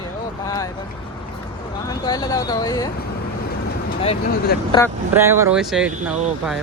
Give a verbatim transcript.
વાહન તો એટલે જ આવતા હોય છે સાઈડ બધા ટ્રક ડ્રાઈવર હોય છે એ રીતના. ઓ ભાઈ